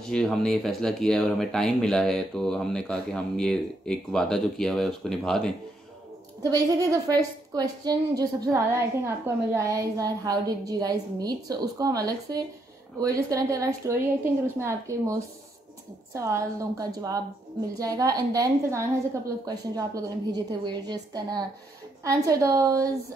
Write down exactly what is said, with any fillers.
हमने ये फ़ैसला किया है और हमें टाइम मिला है, तो हमने कहा कि हम ये एक वादा जो किया हुआ है उसको निभा दें। तो बेसिकली द फर्स्ट क्वेश्चन जो सबसे ज़्यादा आई थिंक आपको मुझे आया is that how did you guys meet, सो उसको हम अलग से वो जस्ट करना tell our story I think, और उसमें आपके मोस्ट सवालों का जवाब मिल जाएगा। And then Faizan has a couple of question जो आप लोगों ने भेजे थे, we are just gonna answer those